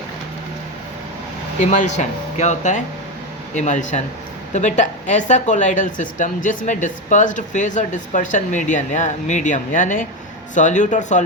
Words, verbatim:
Emulsion, क्या होता है? इमल्शन। तो बेटा ऐसा कोलाइडल सिस्टम जिसमें डिस्पर्स्ड फेज और डिस्पर्शन मीडियम या मीडियम यानी सॉल्यूट और सॉल्वेंट